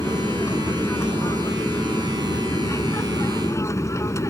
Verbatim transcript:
(no speech)